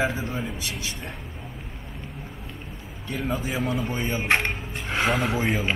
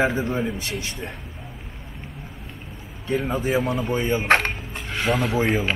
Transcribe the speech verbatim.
Nerede böyle bir şey işte. Gelin Adıyaman'ı boyayalım. Van'ı boyayalım.